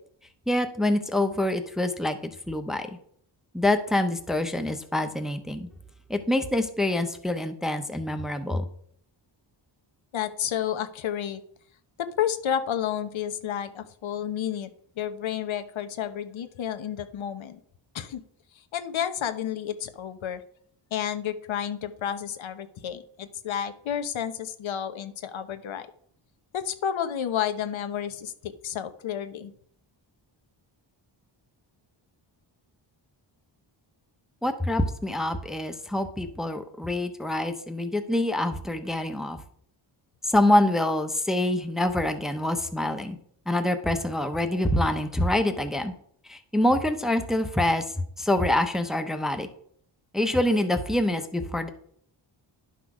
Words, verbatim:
Yet, when it's over, it feels like it flew by. That time distortion is fascinating. It makes the experience feel intense and memorable. That's so accurate. The first drop alone feels like a full minute. Your brain records every detail in that moment. And then suddenly it's over. And you're trying to process everything. It's like your senses go into overdrive. That's probably why the memories stick so clearly. What cracks me up is how people rate rides immediately after getting off. Someone will say never again while smiling. Another person will already be planning to ride it again. Emotions are still fresh, so reactions are dramatic. I usually need a few minutes before